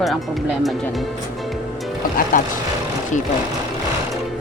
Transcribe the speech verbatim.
Ang problema dyan, pag-attach, zipper.